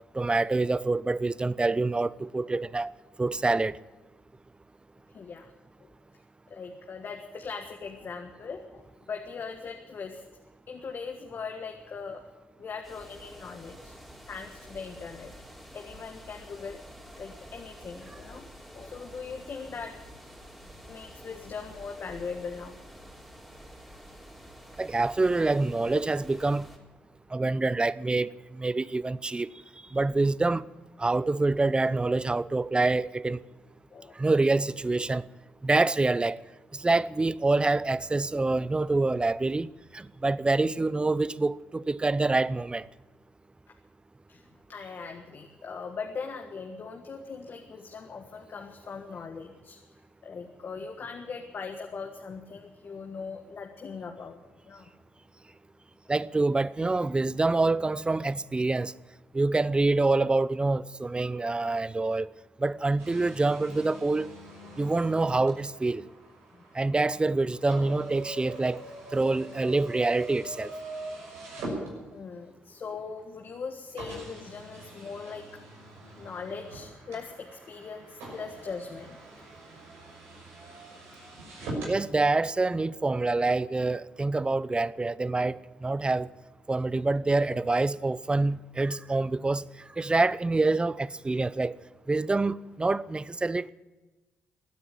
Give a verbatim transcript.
tomato is a fruit, but wisdom tell you not to put it in a fruit salad. Yeah, like uh, that's the classic example. But here's a twist. In today's world, like uh, we are drowning in knowledge thanks to the internet. Anyone can Google like anything, you know. So do you think that makes wisdom more valuable now? Like absolutely, like knowledge has become abundant, like maybe maybe even cheap. But wisdom, how to filter that knowledge, how to apply it in you know real situation, that's real. Like it's like we all have access, uh, you know, to a library, but very few know which book to pick at the right moment. I agree. Uh, but then again, don't you think like wisdom often comes from knowledge? Like uh, you can't get wise about something you know nothing about. No. Like true, but you know wisdom all comes from experience. You can read all about you know swimming uh, and all, but until you jump into the pool you won't know how it feels. And that's where wisdom you know takes shape, like through uh, lived reality itself. Hmm. So would you say wisdom is more like knowledge plus experience plus judgment? Yes, that's a neat formula. Like uh, think about grandparents, they might not have formality, but their advice often hits home because it's wrapped in years of experience. Like wisdom not necessarily